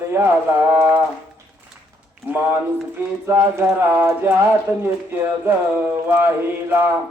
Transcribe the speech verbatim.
याला माणुसकीचा घरा ज्यात नित्य ग वाहिला